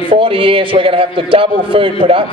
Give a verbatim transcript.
forty years we're going to have to double food production.